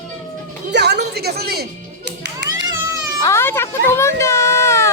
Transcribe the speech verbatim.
이제 안 움직여, 선생님. 아, 자꾸 도망가.